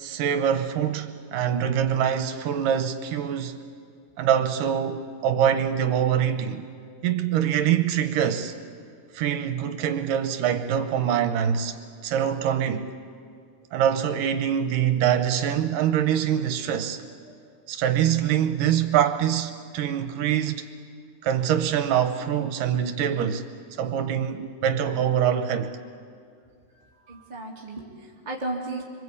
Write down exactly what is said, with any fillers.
savor food and recognize fullness cues, and also avoiding the overeating. It really triggers feel good chemicals like dopamine and serotonin, and also aiding the digestion and reducing the stress. Studies link this practice to increased consumption of fruits and vegetables, supporting better overall health. Exactly. I completely